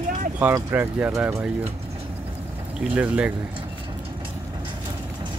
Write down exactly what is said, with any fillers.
Farm track जा रहा है भाइयों, टीलर लेके।